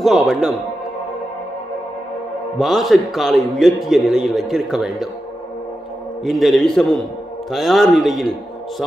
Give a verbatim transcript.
வண்ணம் வாசற்காலை உயர்த்திய நிலையில் வைத்திருக்க வேண்டும். இந்த நிமிஷமும் தயார் நிலையில்